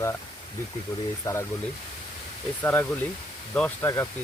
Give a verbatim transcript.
বিক্রি করি এই চারাগুলি এই চারাগুলি দশ টাকা পিস।